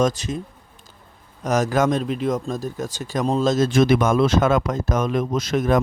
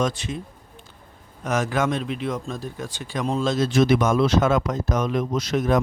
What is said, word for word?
আছি গ্রামের ভিডিও আপনাদের কাছে কেমন লাগে, যদি ভালো সাড়া পাই তাহলে অবশ্যই গ্রাম